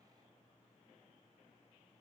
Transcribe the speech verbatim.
(no speech)